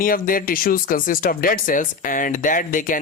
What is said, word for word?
Many of their tissues consist of dead cells and that they can